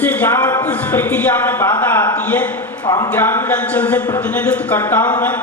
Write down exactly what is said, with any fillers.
से जहाँ इस प्रक्रिया में बाधा आती है, हम ग्रामीण अंचल से प्रतिनिधित्व करता हूँ मैं।